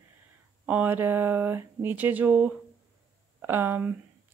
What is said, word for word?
और नीचे जो